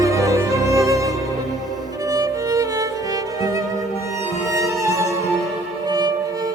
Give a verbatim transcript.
(no speech)